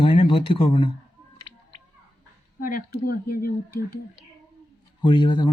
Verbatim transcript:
লাইনে ভর্তি করবো না, আর একটু বাকি আছে ভর্তি হতে, পড়ে যাবে তখন।